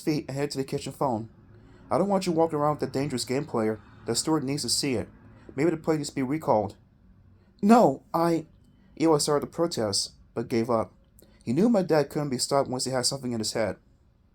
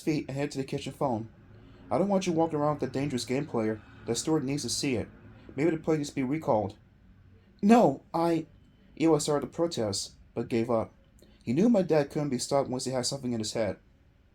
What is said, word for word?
feet and headed to the kitchen phone. I don't want you walking around with a dangerous game player. The steward needs to see it. Maybe the plane needs to be recalled. No, I... Eli started to protest, but gave up. He knew my dad couldn't be stopped once he had something in his head.